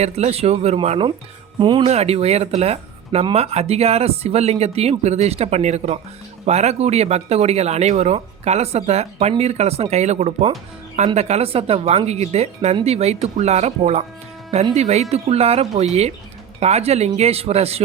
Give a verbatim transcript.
உயரத்தில் சிவபெருமானும் மூணு அடி உயரத்தில் நம்ம அதிகார சிவலிங்கத்தையும் பிரதிஷ்டை பண்ணியிருக்கிறோம். வரக்கூடிய பக்த கோடிகள் அனைவரும் கலசத்தை பன்னீர் கலசம் கையில் கொடுப்போம். அந்த கலசத்தை வாங்கிக்கிட்டு நந்தி வயிற்றுக்குள்ளார போகலாம். நந்தி வயிற்றுக்குள்ளார போய் ராஜலிங்கேஸ்வரர்